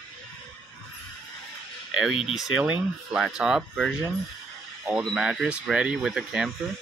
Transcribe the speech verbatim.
L E D ceiling, flat top version. All the mattress ready with the camper.